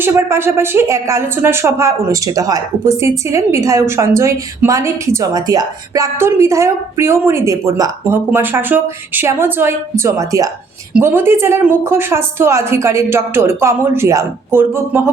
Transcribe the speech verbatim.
সেবার পাশাপাশি এক আলোচনা সভা অনুষ্ঠিত হয়। উপস্থিত ছিলেন বিধায়ক সঞ্জয় মানিক জমাতিয়া, প্রাক্তন বিধায়ক প্রিয়মণি দেববর্মা, মহকুমা শাসক শ্যামজয় জমাতিয়া, গোমতী জেলার মুখ্য স্বাস্থ্য আধিকারিক ডক্টর কমল রিয়াং, করবুক